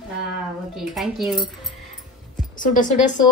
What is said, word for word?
Okay, thank you. சுட சுட so